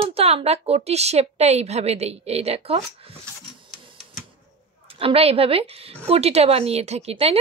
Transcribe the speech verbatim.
সাধারণত আমরা কোটির শেপটা এইভাবে দেই, এই দেখো আমরা এইভাবে কোটিটা বানিয়ে থাকি, তাই না?